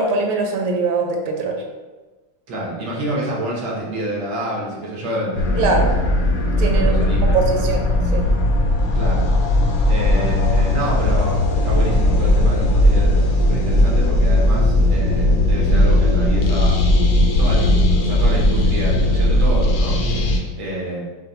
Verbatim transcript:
Los polímeros son derivados del petróleo. Claro, imagino que esas bolsas de biodegradables y qué sé yo. Claro, tienen una composición, sí. Claro. Eh, no, pero está buenísimo todo el tema de los materiales, es súper interesante porque además eh, debe ser algo que atraviesa toda la, o sea, toda la industria, de todo, ¿no? Eh,